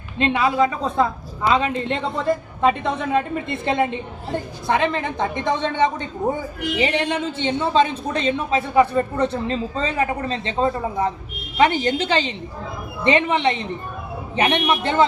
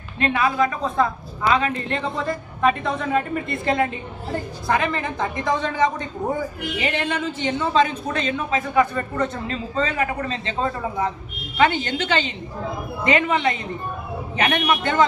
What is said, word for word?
నేను నాలుగు గంటలకు వస్తా ఆగండి, లేకపోతే థర్టీ థౌసండ్ కట్టి మీరు తీసుకెళ్ళండి అంటే సరే మేడం థర్టీ థౌసండ్ కాకుండా ఇప్పుడు ఏడేళ్ల నుంచి ఎన్నో భరించుకుంటే ఎన్నో పైసలు ఖర్చు పెట్టుకుంటూ వచ్చాము. నేను ముప్పై వేలు కట్టకుండా మేము దిగబెట్టడం కాదు, కానీ ఎందుకు అయ్యింది, దేనివల్ల అయ్యింది అనేది మాకు తెలియాలి.